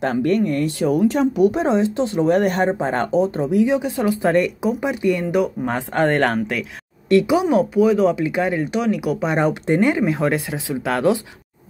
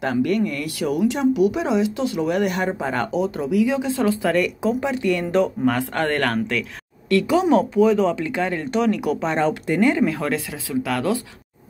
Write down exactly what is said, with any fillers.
También he hecho un champú, pero estos lo voy a dejar para otro vídeo que se lo estaré compartiendo más adelante. ¿Y cómo puedo aplicar el tónico para obtener mejores resultados?